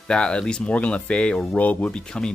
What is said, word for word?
that at least Morgan Le Fay or Rogue would be coming